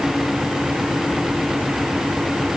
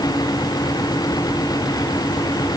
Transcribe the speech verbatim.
(no speech)